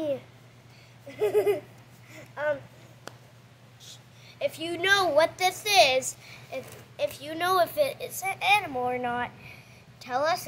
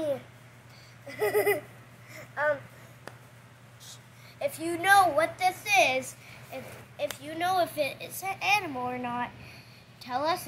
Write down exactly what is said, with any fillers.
um, if you know what this is, if if you know if it is an animal or not, tell us.